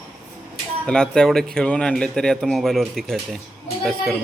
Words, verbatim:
त्याला आता एवढे खेळून आणले तरी आता मोबाईलवरती खेळते, अभ्यास कर.